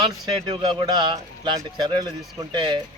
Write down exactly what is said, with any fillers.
కాన్స్టిట్యూటివ్గా కూడా ఇట్లాంటి చర్యలు తీసుకుంటే